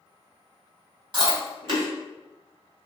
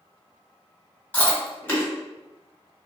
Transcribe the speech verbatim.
(no speech)